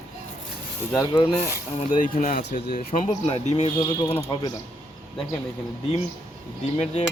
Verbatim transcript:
তো যার কারণে আমাদের এইখানে আছে যে সম্ভব না, ডিম এইভাবে কখনো হবে না। দেখেন এখানে ডিম ডিমের যে